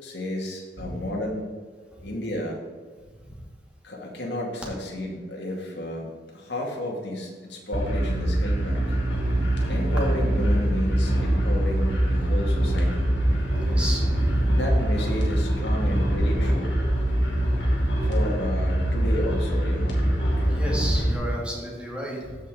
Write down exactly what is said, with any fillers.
says a modern India ca- cannot succeed if uh, half of these, its population is held back. Empowering women means empowering the whole society. Yes. That message is strong and very true for uh, today also, you know. Yes, you're absolutely right.